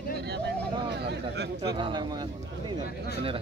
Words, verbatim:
Ini